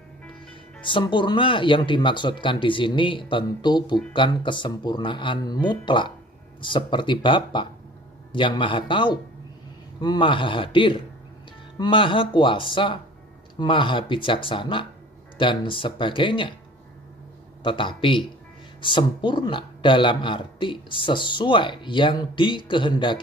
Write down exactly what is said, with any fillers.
Sempurna yang dimaksudkan di sini tentu bukan kesempurnaan mutlak seperti Bapa yang Maha Tahu, Maha Hadir, Maha Kuasa, Maha Bijaksana, dan sebagainya. Tetapi sempurna dalam arti sesuai yang dikehendaki